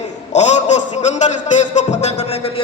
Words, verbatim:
और जो सिकंदर इस देश को फतेह करने के लिए